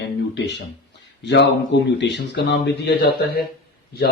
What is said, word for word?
mutation, या उनको mutations का नाम भी दिया जाता है या